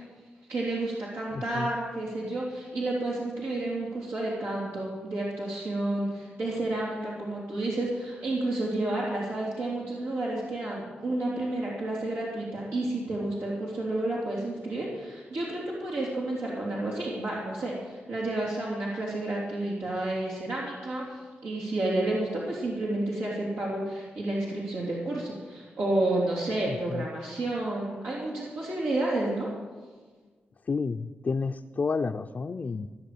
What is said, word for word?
que le gusta Ujú. cantar, qué sé yo, y le puedes inscribir en un curso de canto, de actuación, de cerámica, como tú dices, e incluso llevarla. Sabes que hay muchos lugares que dan una primera clase gratuita y si te gusta el curso luego la puedes inscribir. Yo creo que podrías comenzar con algo así. Va, no sé, la llevas a una clase gratuita de cerámica. Y si a ella le gusta, pues simplemente se hace el pago y la inscripción del curso. O no sé, Ujú. programación. Hay muchas posibilidades, ¿no? Sí, tienes toda la razón y